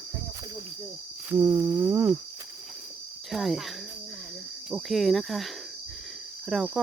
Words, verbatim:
ก็ยังไปดูดีเลยอืมใช่โอเคนะคะเราก็